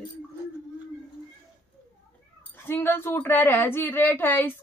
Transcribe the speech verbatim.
Single suit रह रहा है जी। रेट है इस